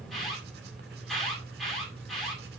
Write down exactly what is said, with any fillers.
(no speech)